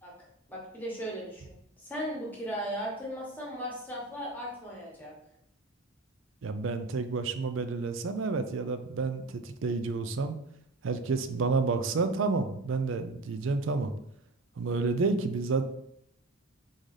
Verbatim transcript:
Bak, bak bir de şöyle düşün. Sen bu kirayı artırmazsan masraflar artmayacak. Ya ben tek başıma belirlesem evet, ya da ben tetikleyici olsam, herkes bana baksa tamam, ben de diyeceğim tamam. Ama öyle değil ki, bizzat